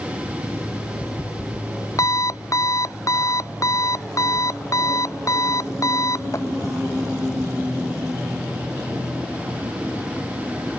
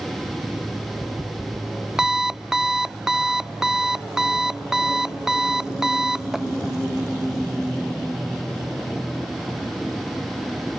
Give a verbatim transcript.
(no speech)